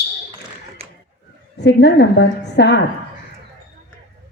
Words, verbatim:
Signal number सात।